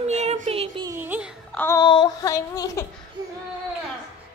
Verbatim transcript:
Come here, baby. Oh, honey.